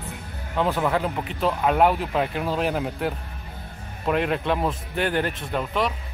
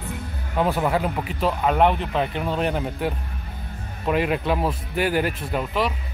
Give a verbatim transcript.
Vamos a bajarle un poquito al audio para que no nos vayan a meter por ahí reclamos de derechos de autor.